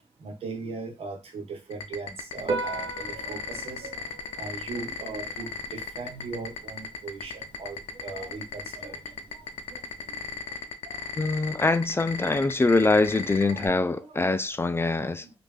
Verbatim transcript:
material uh, through different lens uh, and when it focuses uh, you uh, to defend your own position or uh, reconsider it. Mm, and sometimes you realize you didn't have as strong as